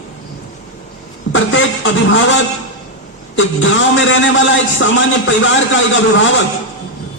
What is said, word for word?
प्रत्येक अभिभावक एक गांव में रहने वाला एक सामान्य परिवार का एक अभिभावक